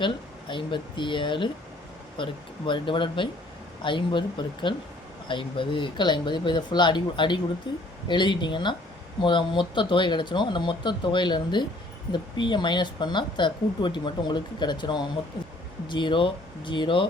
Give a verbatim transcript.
பெருக்கல் ஐம்பத்தி ஏழு பெருக்க டிவைடட் பை ஐம்பது பெருக்கல் ஐம்பது பெருக்கல் ஐம்பது. இப்போ இதை ஃபுல்லாக அடி அடி கொடுத்து எழுதிட்டிங்கன்னா மொ மொத்த தொகை கிடச்சிரும். அந்த மொத்த தொகையிலேருந்து இந்த பியை மைனஸ் பண்ணால் த கூட்டு வட்டி மட்டும் உங்களுக்கு கிடச்சிரும். மொத்த ஜீரோ ஜீரோ